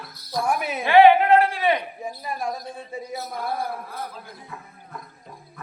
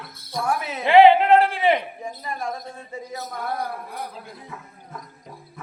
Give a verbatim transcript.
சுவாமி என்ன நடந்தது? என்ன நடந்தது தெரியுமா?